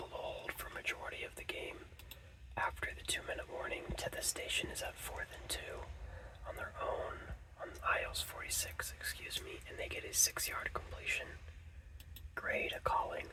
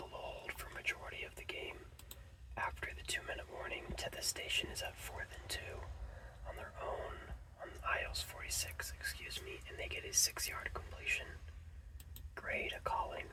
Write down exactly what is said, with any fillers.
will hold for majority of the game. After the two-minute warning, Tethys Station is at fourth and two on their own, on I L S forty-six, excuse me, and they get a six-yard completion. Great, a calling